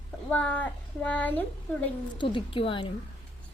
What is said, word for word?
വാനും തുടങ്ങി തുതിക്കുവാനും